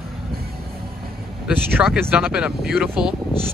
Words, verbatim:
This truck is done up in a beautiful